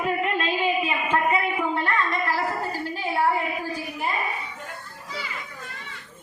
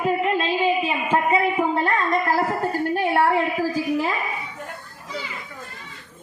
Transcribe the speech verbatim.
நைவேத்தியம் சர்க்கரை பொங்கலை அங்க கலசத்துக்கு முன்ன எல்லாரும் எடுத்து வச்சுக்கோங்க.